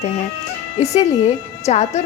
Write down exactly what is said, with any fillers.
हैं। इसीलिए चातुर